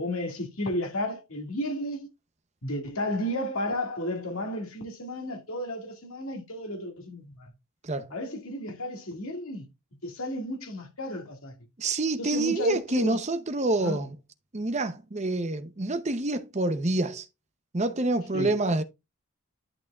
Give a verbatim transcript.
Vos me decís, quiero viajar el viernes de tal día para poder tomarme el fin de semana, toda la otra semana y todo el otro fin de semana. Claro. A veces querés viajar ese viernes y te sale mucho más caro el pasaje. Sí, entonces, te diría veces... que nosotros, ¿Ah? mirá, eh, no te guíes por días. No tenemos problemas sí.